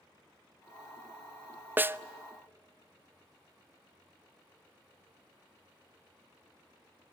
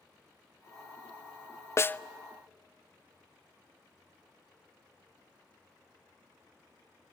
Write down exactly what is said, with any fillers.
(no speech)